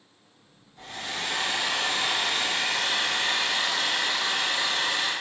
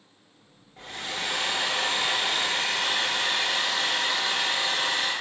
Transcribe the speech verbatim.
(no speech)